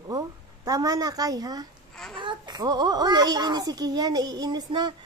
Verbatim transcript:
Oh, tama na, Kai, ha? Oo, oo, oh, naiinis si Kian. Naiinis na.